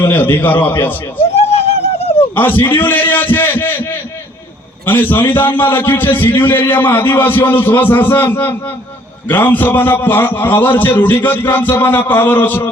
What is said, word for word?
અધિકારો આપ્યા છે આ શેડ્યુલ એરિયા છે અને સંવિધાનમાં લખ્યું છે શેડ્યુલ એરિયામાં આદિવાસીઓનું સ્વશાસન ગ્રામ સભાના પાવર છે રૂઢિગત ગ્રામ સભાના પાવરો છે